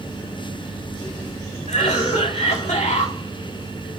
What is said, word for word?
(no speech)